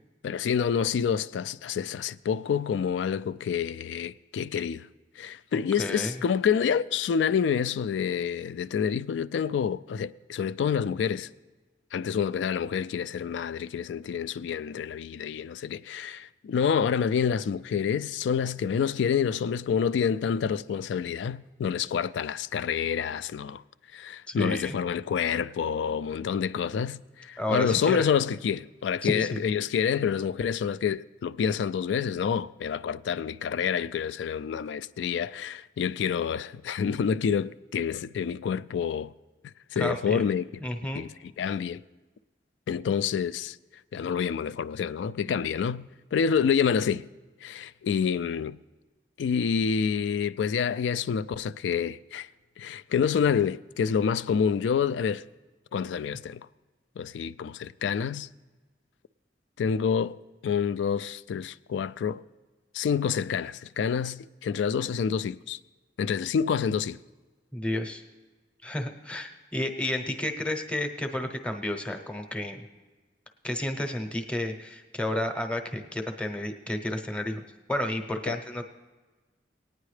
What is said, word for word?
Pero sí, no, no ha sido hasta hace, hace poco como algo que, que he querido. Pero y Ok. es, es como que no- ya no es unánime eso de, de tener hijos. Yo tengo, o sea, sobre todo en las mujeres. Antes uno pensaba la mujer quiere ser madre, quiere sentir en su vientre la vida y no sé qué. No, ahora más bien las mujeres son las que menos quieren y los hombres como no tienen tanta responsabilidad, no les cuarta las carreras, no, no les Sí. deforma el cuerpo, un montón de cosas. Ahora Ahora sí los hombres son quiere. los que quieren, ahora Sí, que sí. ellos quieren, pero las mujeres son las que lo piensan dos veces, no, me va a cortar mi carrera, yo quiero hacer una maestría, yo quiero, no, no quiero que mi mi cuerpo se Cambie. deforme, que, que- Ujú. que cambie. Entonces, ya no lo llamo deformación, ¿no? Que cambie, ¿no? Pero ellos lo, lo llaman así. Y, y pues ya, ya es una cosa que, que no es unánime, que es lo más común. Yo, a ver, ¿cuántas amigas tengo? Así como cercanas. Tengo un, dos, tres, cuatro, cinco cercanas. Cercanas, entre las dos hacen dos hijos. Entre las cinco hacen dos hijos. Dios. ¿Y, y en ti qué crees que, que fue lo que cambió? O sea, como que, ¿qué sientes en ti que, que ahora haga que quiera tener, que quieras tener hijos? Bueno, ¿y por qué antes no?